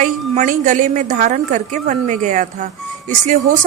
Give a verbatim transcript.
मणि गले में धारण करके वन में गया था, इसलिए हो